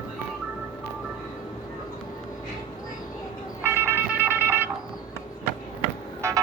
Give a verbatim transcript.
(no speech)